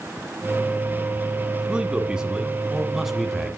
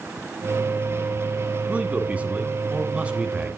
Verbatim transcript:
Going to a peaceable or must we drive?